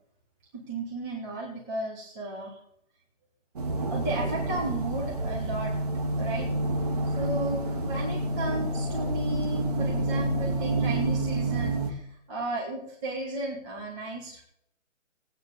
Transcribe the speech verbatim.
thinking and all because uh, uh, they affect our mood a lot, right? So when it comes to me, for example, take rainy season. Uh, if there is a uh, nice